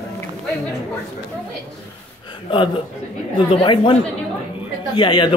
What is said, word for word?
Wait, which one? For which? Uh, the, the, the wide one? Yeah, yeah. The